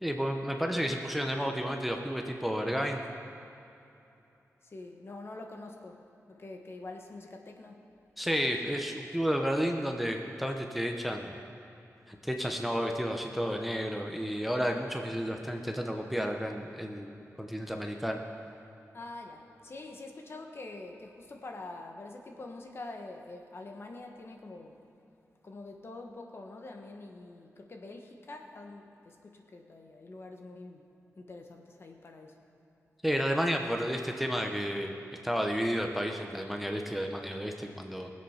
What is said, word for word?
Sí, pues me parece que se pusieron de moda últimamente los clubes tipo Berghain. Sí, no, no lo conozco, que, que igual es música tecno. Sí, es un club de Berlín donde justamente te echan, te echan si no vas vestido así todo de negro. Y ahora hay muchos que se lo están intentando copiar acá en, en el continente americano. Ah, ya. Sí, sí he escuchado que, que justo para, para ese tipo de música eh, eh, Alemania tiene como, como de todo un poco, ¿no? También y creo que Bélgica, ah, escucho que hay, hay lugares muy interesantes ahí para eso. Sí, en Alemania, por este tema de que estaba dividido el país en Alemania del Este y Alemania del Oeste, cuando